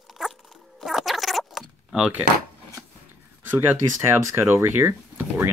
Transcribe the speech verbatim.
Okay, so we got these tabs cut over here. What we're gonna